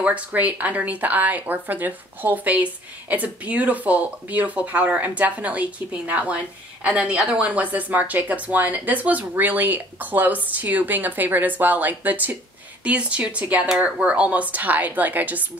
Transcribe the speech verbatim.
It works great underneath the eye or for the whole face. It's a beautiful, beautiful powder. I'm definitely keeping that one. And then the other one was this Marc Jacobs one. This was really close to being a favorite as well. Like the two, these two together were almost tied. Like I just